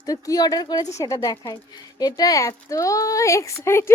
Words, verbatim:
তো কি অর্ডার করেছি সেটা দেখাই। এটা এত এক্সাইটেড